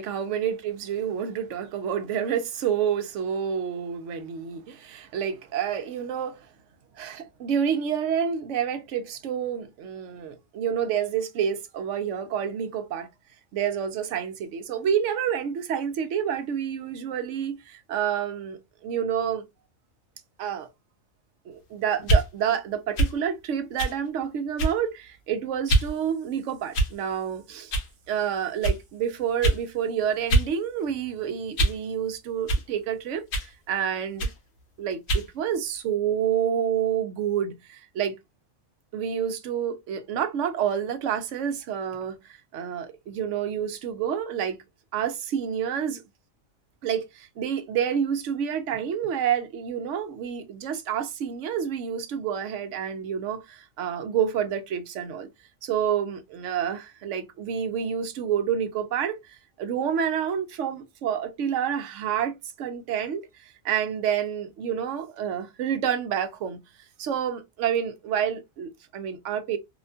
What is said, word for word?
how many trips do you want to talk about? There are so, so many. Like, uh, you know, during year end, there were trips to, um, you know, there's this place over here called Nico Park. There's also Science City. So we never went to Science City, but we usually, um, you know, uh, the, the the the particular trip that I'm talking about, it was to Nico Park. Now, uh, like before before year ending, we, we we used to take a trip, and like it was so good. Like we used to, eh, not not all the classes, uh, uh, you know, used to go. Like us seniors, like they there used to be a time where, you know, we just us seniors, we used to go ahead and, you know, uh, go for the trips and all. So mm, uh, like we we used to go to Nico Park, roam around from for till our heart's content, and then, you know, uh, return back home. So I mean, while I mean our pa-